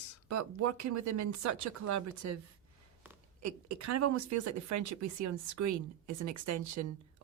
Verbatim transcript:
But working with him in such a collaborative, it, it kind of almost feels like the friendship we see on screen is an extension